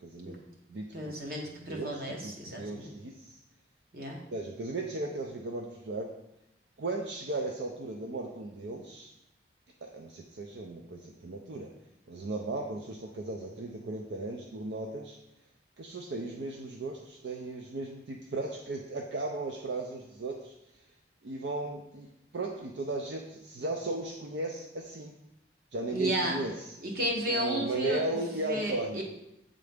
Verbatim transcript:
Casamento dito. Casamento que prevalece, exatamente. Disse. Yeah. Ou seja, o casamento chega até eles, fica a morte estudar. Quando chegar a essa altura da morte de um deles, a não ser que seja uma coisa prematura, mas o normal, quando as pessoas estão casadas há trinta, quarenta anos, tu notas que as pessoas têm os mesmos gostos, têm os mesmos tipos de pratos, que acabam as frases uns dos outros e vão, e pronto, e toda a gente já só os conhece assim, já ninguém yeah. conhece. E quem vê um, vê, vê,